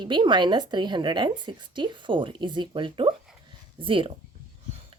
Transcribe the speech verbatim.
b minus three hundred sixty-four is equal to zero.